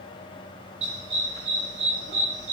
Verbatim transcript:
(no speech)